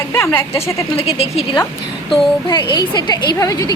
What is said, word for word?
আমরা একটার সাথে আপনাদেরকে দেখিয়ে দিলাম। তো ভাই এই সেটটা এইভাবে যদি